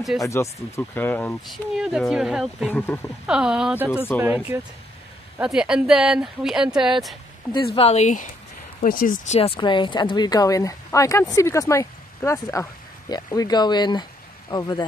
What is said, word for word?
Just I just took her and she knew that yeah, you were yeah. helping. Oh, that was, was so very nice. good. But yeah, and then we entered this valley, which is just great, and we're going. Oh, I can't see because my glasses. Oh, yeah, we're going over there.